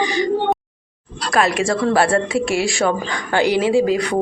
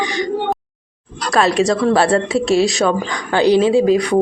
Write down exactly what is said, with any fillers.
কালকে যখন বাজার থেকে সব এনে দেবে ফুল